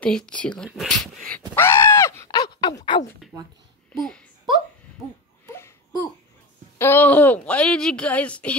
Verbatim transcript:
Three, two, one. Ah! Ow, ow, ow. One. Boop, boop, boop, boop, boop. Oh, why did you guys...